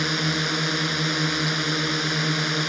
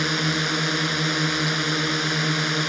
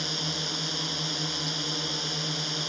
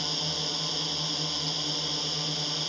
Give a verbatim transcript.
(no speech)